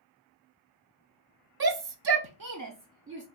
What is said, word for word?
Mister Penis used